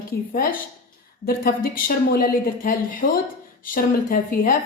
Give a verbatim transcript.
كيفاش درتها في ديك الشرموله اللي درتها للحوت، شرملتها فيها